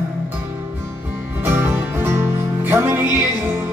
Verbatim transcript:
Coming to you